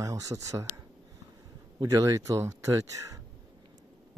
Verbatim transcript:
mého srdce. Udělej to teď.